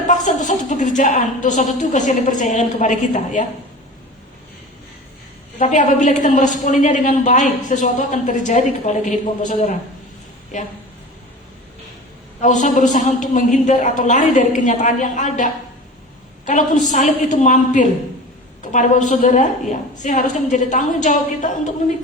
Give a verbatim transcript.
Paksa doon satu pekerjaan, doon satu tugas yang dipercayakan kepada kita, ya. Tapi apabila kita meresponinya dengan baik, sesuatu akan terjadi kepada kehidupan saudara, ya. Tak usah berusaha untuk menghindar atau lari dari kenyataan yang ada. Kalaupun salib itu mampir kepada bapak saudara, ya, seharusnya menjadi tanggung jawab kita untuk memikul.